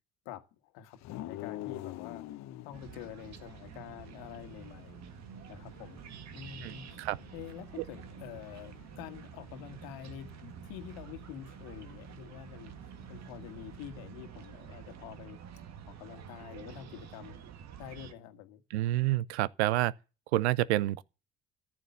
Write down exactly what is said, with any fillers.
ปรับนะครับผมในการที่แบบว่าต้องไปเจอในสถานการณ์อะไรใหม่ๆนะครับผมอืมอืมครับเอะแล้วถ้าเกิดเอ่อการออกกำลังกายในที่ที่เราไม่คุ้นเคยอย่างเงี้ยคุณว่ามันมันพอจะมีที่ไหนที่ผมแบบว่าจะพอไปออกกำลังกายหรือว่าทำกิจกรรมได้ด้วยไหมครับแบบนี้อืมครับแปลว่าคุณน่าจะเป็น